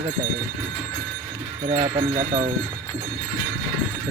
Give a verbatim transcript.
आहे तर आपण जात आहोत